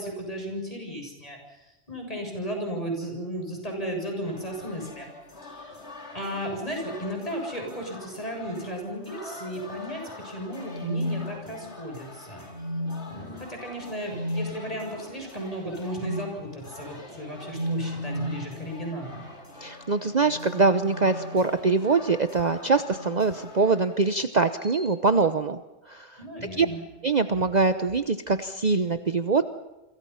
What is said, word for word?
классику даже интереснее. Ну и, конечно, задумывают, з заставляют задуматься о смысле. А, знаешь, вот иногда вообще хочется сравнить разные версии и понять, почему вот мнения так расходятся. М, Хотя, конечно, если вариантов слишком много, то можно и запутаться. Вот э, вообще, что считать ближе к оригиналу. Ну, ты знаешь, когда возникает спор о переводе, это часто становится поводом перечитать книгу по-новому. Такие Наверное. обсуждения помогают увидеть, как сильно перевод